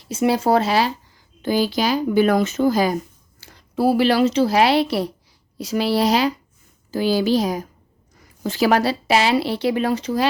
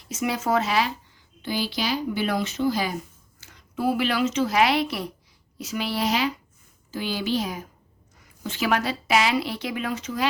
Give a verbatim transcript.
इसमें फोर है तो ये क्या है, बिलोंग्स टू है। टू बिलोंग्स टू है ए के, इसमें ये है तो ये भी है। उसके बाद टेन ए के बिलोंग्स टू है,